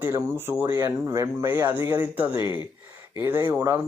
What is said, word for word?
வானத்திலும் சூரியன் வெண்மை அதிகரித்தது. இதை உணர்ந்த